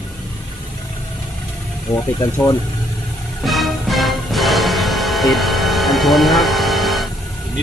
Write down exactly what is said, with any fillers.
โอ้ปิดกันชนปิดกันชนครับ